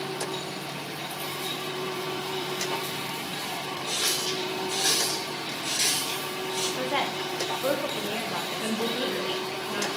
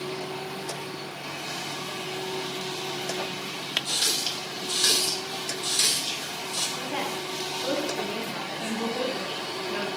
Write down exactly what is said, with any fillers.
Okay, both of them are